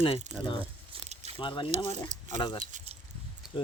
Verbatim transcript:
মারবার না মারে আট হাজার